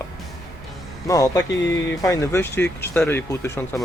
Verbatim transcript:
No, taki fajny wyścig, cztery i pół tysiąca